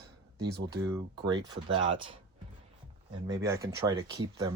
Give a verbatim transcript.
These will do great for that. And maybe I can try to keep them